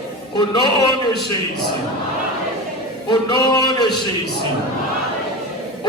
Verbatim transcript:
Unoneshe isi. Unoneshe isi.